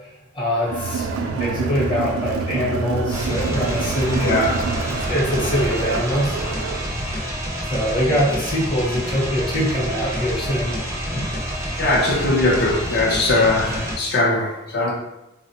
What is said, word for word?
Uh, it's basically about like animals that run a city. Yeah. It's a city of animals. So they got the sequel, Zootopia two, coming out here soon. Yeah, Zootopia two. That's uh, Skyway. So.